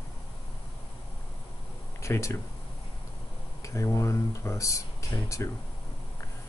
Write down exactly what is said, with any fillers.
K two. K one plus K two.